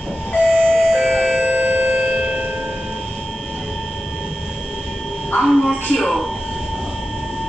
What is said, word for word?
青木を